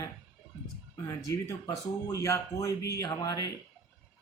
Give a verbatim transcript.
जीवित पशु या कोई भी हमारे